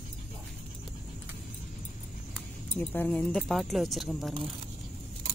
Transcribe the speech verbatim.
இங்கே பாருங்கள், இந்த பாட்டில் வச்சுருக்கேன் பாருங்கள்.